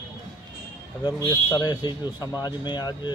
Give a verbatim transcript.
अगर वो इस तरह से जो समाज में आज